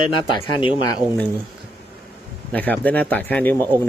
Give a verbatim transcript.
ได้หน้าตักห้านิ้วมาองค์หนึ่งนะครับได้หน้าตักห้านิ้วมาองค์